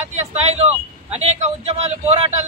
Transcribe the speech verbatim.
జాతీయ స్థాయిలో అనేక ఉద్యమాలు పోరాటాలు